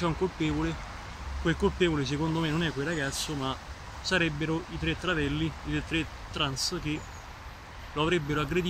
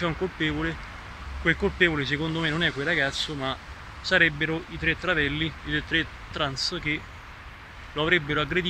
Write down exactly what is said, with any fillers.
C'è un colpevole, quel colpevole secondo me non è quel ragazzo, ma sarebbero i tre travelli, i tre trans che lo avrebbero aggredito.